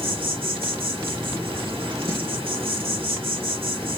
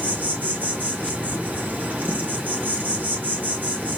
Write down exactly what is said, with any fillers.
(no speech)